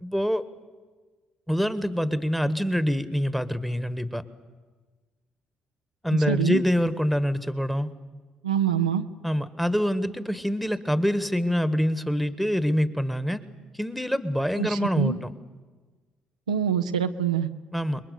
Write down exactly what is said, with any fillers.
இப்போ உதாரணத்துக்கு பார்த்துட்டீங்கன்னா, அர்ஜுன் ரெட்டி நீங்க பார்த்திருப்பீங்க கண்டிப்பா. அந்த சரி. விஜய் தேவரக்கொண்டா நடிச்ச படம். ஆமாமா. ஆமா. அது வந்துட்டு இப்ப ஹிந்தில கபீர் சிங் அப்படின்னு சொல்லிட்டு ரீமேக் பண்ணாங்க. ஹிந்தியில ஓ! பயங்கரமான சரி. ஓட்டம். ஓ! சிறப்புங்க. ஆமா.